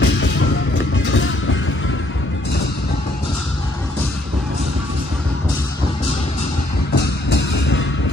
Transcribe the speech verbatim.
(no speech)